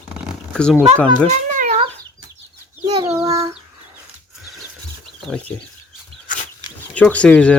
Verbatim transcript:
Kızım utandı. Okey. Çok seveceğim.